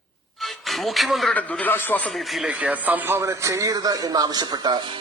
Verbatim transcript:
മുഖ്യമന്ത്രിയുടെ ദുരിതാശ്വാസ നിധിയിലേക്ക് സംഭാവന ചെയ്യരുത് എന്നാവശ്യപ്പെട്ട്